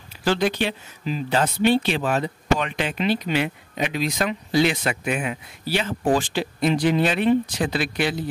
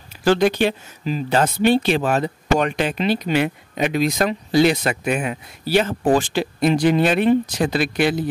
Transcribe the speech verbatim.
तो देखिए दसवीं के बाद पॉलिटेक्निक में एडमिशन ले सकते हैं। यह पोस्ट इंजीनियरिंग क्षेत्र के लिए